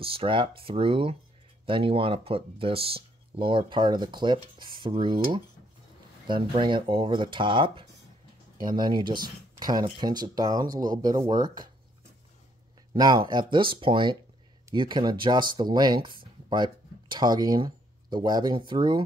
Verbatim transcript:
the strap through. Then you want to put this lower part of the clip through. Then bring it over the top. And then you just kind of pinch it down. It's a little bit of work. Now, at this point, you can adjust the length by tugging the webbing through